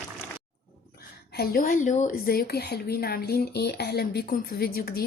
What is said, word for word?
هلو هلو ازيكم يا حلوين، عاملين ايه؟ اهلا بيكم في فيديو جديد.